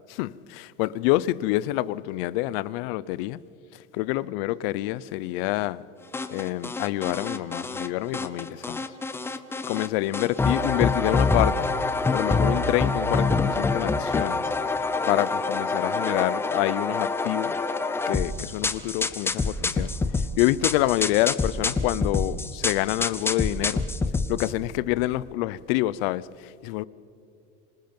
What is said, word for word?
Hmm. Bueno, yo si tuviese la oportunidad de ganarme la lotería, creo que lo primero que haría sería em, ayudar a mi mamá, ayudar a mi familia, ¿sabes? Comenzaría a invertir, invertiría una parte, a lo mejor un treinta, un cuarenta por ciento en las acciones, para pues, comenzar a generar ahí unos activos que, que eso en un futuro comienza a potenciar. Yo he visto que la mayoría de las personas cuando se ganan algo de dinero, lo que hacen es que pierden los, los estribos, ¿sabes? Y se vuelven